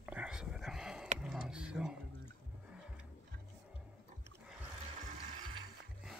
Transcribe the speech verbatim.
Adesso vediamo il massimo.